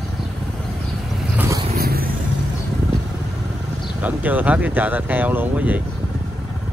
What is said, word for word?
Vẫn chưa hết cái chợ thịt heo luôn quý vị.